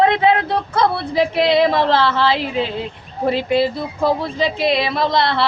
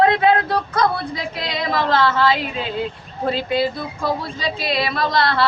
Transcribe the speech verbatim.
গরিবের দুঃখ বুঝবে কে মাওলা হাই রে, গরিবের দুঃখ বুঝবে কে মাওলা।